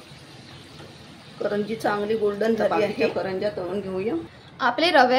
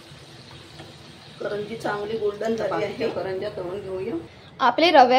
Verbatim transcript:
करंजी चांगली गोल्डन झाली आहे, करंज्या तळून घेऊया. आपले रव्या